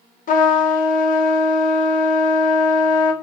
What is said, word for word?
(no speech)